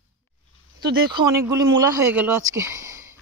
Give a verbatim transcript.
তো দেখো অনেকগুলি মূলা হয়ে গেল আজকে।